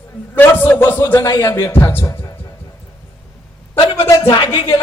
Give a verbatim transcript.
દોઢસો બસો જણા અહીંયા બેઠા છો, તમે બધા જાગી ગયેલા